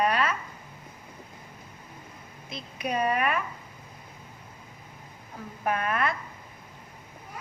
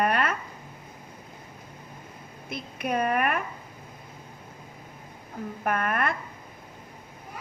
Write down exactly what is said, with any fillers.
tiga, empat,